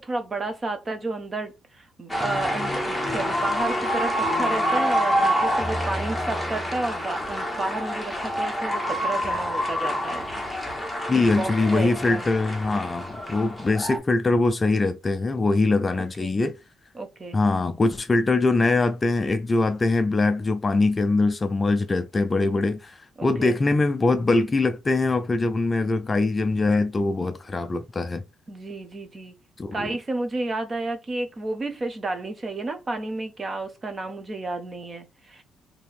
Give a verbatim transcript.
थोड़ा बड़ा सा आता है जो अंदर बाहर की तरफ अच्छा रहता है और नीचे से वो पानी साफ करता है और बाहर में रखा तो उसमें वो कचरा जमा होता जाता है। जी एक्चुअली वही फिल्टर, हाँ वो बेसिक फिल्टर वो सही रहते हैं, वही लगाना ओके चाहिए। ओके। हाँ कुछ फिल्टर जो नए आते हैं, एक जो आते हैं ब्लैक, जो पानी के अंदर सबमर्ज रहते हैं बड़े बड़े, वो ओके देखने में भी बहुत बल्की लगते हैं और फिर जब उनमें अगर काई जम जाए तो वो बहुत खराब लगता है। जी जी जी। तो काई से मुझे याद आया कि एक वो भी फिश डालनी चाहिए ना पानी में, क्या उसका नाम मुझे याद नहीं है।